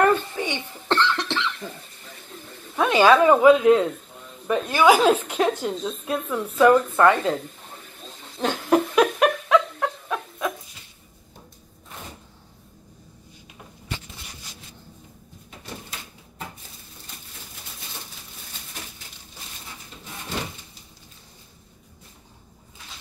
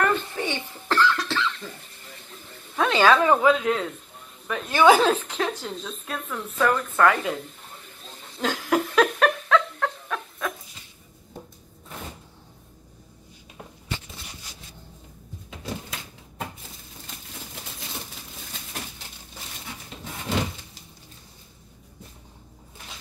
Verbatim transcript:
Beef. Honey, I don't know what it is, but you in this kitchen just gets them so excited.